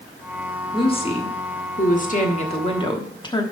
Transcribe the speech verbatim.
Lucy, who was standing at the window, turned